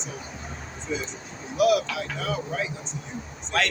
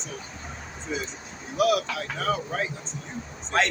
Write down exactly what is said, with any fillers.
Love right now, right unto you. Right.